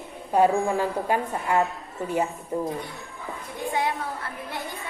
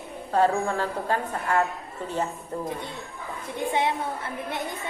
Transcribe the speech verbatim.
baru menentukan saat kuliah itu. Jadi saya mau ambilnya ini